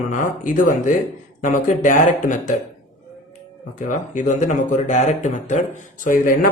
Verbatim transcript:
இது வந்து நமக்கு டைரக்ட் மெத்தட். ஓகேவா, இது வந்து நமக்கு ஒரு டைரக்ட் மெத்தட். ஸோ இதில் என்ன